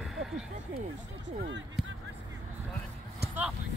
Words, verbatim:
Spokój, spokój, spokój.